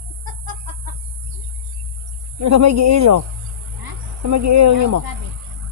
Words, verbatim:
Sa may giilo. Ha? Sa may giilo niyo mo.